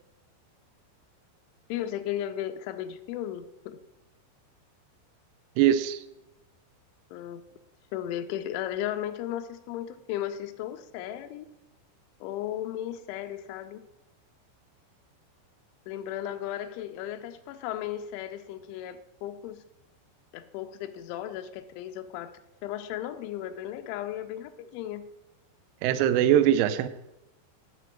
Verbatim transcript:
Viu? Você queria ver, saber de filme? Isso. Hum, deixa eu ver, porque ah, geralmente eu não assisto muito filme, eu assisto ou série ou minissérie, sabe? Lembrando agora que eu ia até te passar uma minissérie assim que é poucos, é poucos episódios, acho que é três ou quatro, que chama Chernobyl, é bem legal e é bem rapidinha. Essa daí eu vi já.